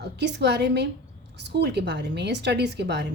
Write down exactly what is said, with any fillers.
किस बारे में? स्कूल के बारे में, स्टडीज़ के बारे में।